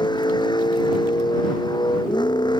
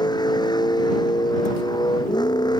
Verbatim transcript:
(no speech)